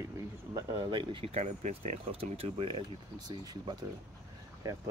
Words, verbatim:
Lately, uh, lately she's kind of been staying close to me too, but as you can see, she's about to have